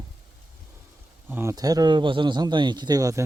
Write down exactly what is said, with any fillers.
아, 테러버스는 상당히 기대가 되는